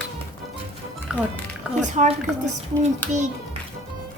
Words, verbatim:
God, God. It's hard because the spoon's big.